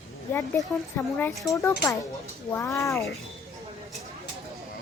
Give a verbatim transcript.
ইয়াত দেখোন সামুৰাই স্বৰ্ডো পায়। ৱাও!